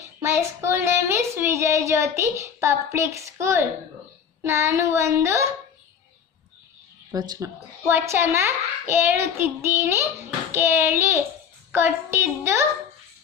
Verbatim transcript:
My school name is Vijay Jyoti Public School. ನಾನು ಒಂದು ವಚನ ವಚನ ಹೇಳುತ್ತಿದ್ದೀನಿ ಕೇಳಿ. ಕೊಟ್ಟಿದ್ದು